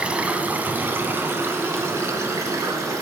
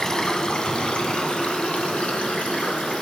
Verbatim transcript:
(no speech)